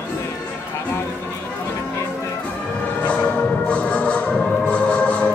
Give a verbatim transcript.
(no speech)